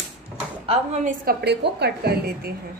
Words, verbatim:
अब हम इस कपड़े को कट कर लेते हैं।